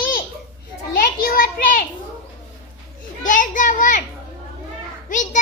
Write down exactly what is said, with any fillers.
Let your friends guess the word with the